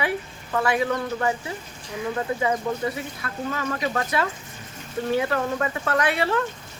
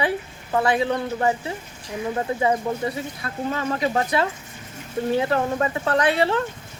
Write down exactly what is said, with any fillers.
পালাই গেল অন্য বাড়িতে। অন্য বাড়িতে যা বলতেছে কি ঠাকুমা আমাকে বাঁচাও, তো মেয়েটা অন্য বাড়িতে পালাই গেল।